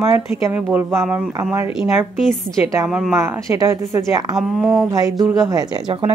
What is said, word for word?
আমার থেকে আমি বলবো আমার আমার ইনার পিস যেটা আমার মা, সেটা হইতেছে যে আম্মু ভাই দুর্গা হয়ে যায়। যখন